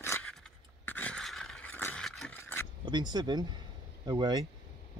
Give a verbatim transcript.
I've been sieving away